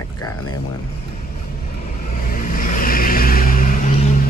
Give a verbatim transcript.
cả anh em ơi.